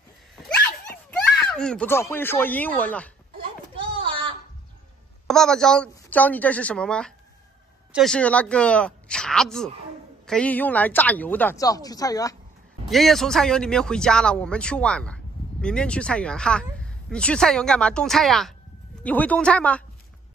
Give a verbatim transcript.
嗯，不错，会说英文了。Let's go 啊！爸爸教教你这是什么吗？这是那个叉子，可以用来榨油的。走，去菜园。爷爷从菜园里面回家了，我们去晚了，明天去菜园哈。你去菜园干嘛？种菜呀？你会种菜吗？